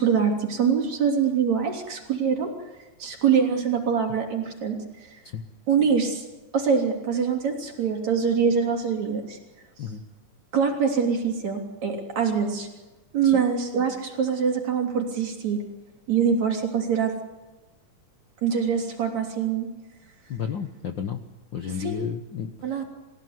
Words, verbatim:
discordar. Tipo, são duas pessoas individuais que escolheram, escolheram sendo a palavra importante, unir-se. Ou seja, vocês vão ter de escolher todos os dias das vossas vidas. Uhum. Claro que vai ser difícil, é, às vezes, Sim. mas eu acho que as pessoas às vezes acabam por desistir e o divórcio é considerado muitas vezes de forma assim... Banal, é banal. Hoje em Sim, dia... banal.